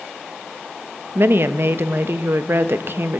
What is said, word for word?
Many a maiden lady who had read that Cambridge